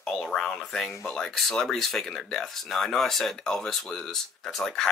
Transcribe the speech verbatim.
all around a thing, but like celebrities faking their deaths. Now I know I said Elvis was, that's like